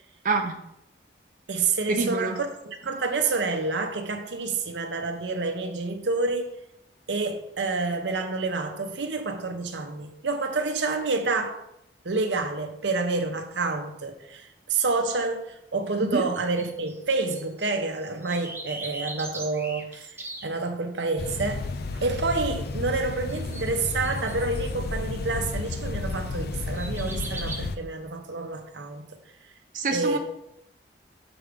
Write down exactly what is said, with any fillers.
Ah, E se ne sono pericolo. accor- accorta mia sorella, che è cattivissima, è andata a dirla ai miei genitori e eh, me l'hanno levato fino ai quattordici anni. Io ho quattordici anni, età legale per avere un account social, ho potuto Mhm. avere fe- Facebook, eh, che ormai è, è andato, è andato a quel paese. E poi non ero per niente interessata, però i miei compagni di classe al liceo mi hanno fatto Instagram. Io ho Instagram perché mi hanno fatto loro l'account. Stesso E